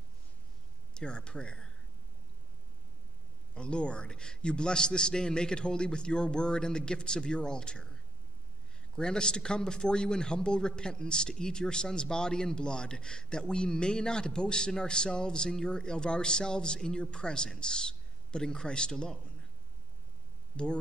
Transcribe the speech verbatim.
Hear our prayer. O Lord, you bless this day and make it holy with your word and the gifts of your altar. Grant us to come before you in humble repentance to eat your Son's body and blood, that we may not boast in ourselves in your, of ourselves in your presence, but in Christ alone. Lord,